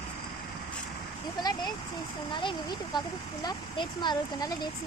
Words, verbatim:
இது ஃபுல்லாக டேட்ஸ் சீசன்னால எங்கள் வீட்டு பக்கத்துக்கு ஃபுல்லாக டேட்ஸ் மரம் இருக்கனால டேட்ஸ்